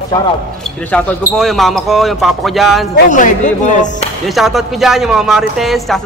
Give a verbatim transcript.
Shoutout. Shoutout ko po yung mama ko, yung papa ko dyan. Oh my goodness. Yung shoutout ko dyan, yung mga Marites,